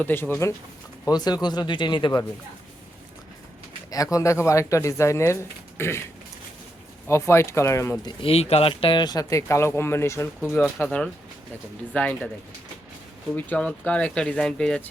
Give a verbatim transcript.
এসে পড়বেন, হোলসেল খুচরো দুইটাই নিতে পারবেন। এখন দেখো আরেকটা ডিজাইনের অফ হোয়াইট কালারের মধ্যে, এই কালারটার সাথে কালো কম্বিনেশন খুবই অসাধারণ। দেখেন ডিজাইনটা দেখেন, খুবই চমৎকার একটা ডিজাইন পেয়ে যাচ্ছে।